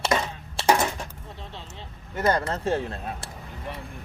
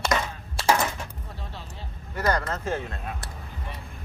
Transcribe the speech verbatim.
ก็จะจอดตรงนี้แล้วแต่เป็นนักเสียอยู่ไหนอ่ะ